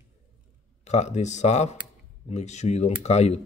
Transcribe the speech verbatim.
cut this off. Make sure you don't cut your